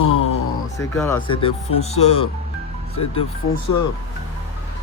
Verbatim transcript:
Oh, ces gars-là, c'est des fonceurs. C'est des fonceurs.